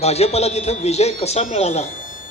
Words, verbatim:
भाजपला तिथं विजय कसा मिळाला